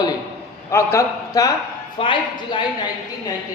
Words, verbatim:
था फाइव जुलाई nineteen ninety